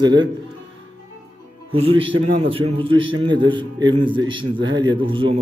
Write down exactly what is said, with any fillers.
Sizlere huzur işlemini anlatıyorum. Huzur işlemi nedir? Evinizde, işinizde, her yerde huzur olması